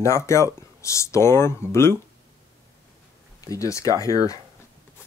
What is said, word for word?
Knockout Storm Blue. They just got here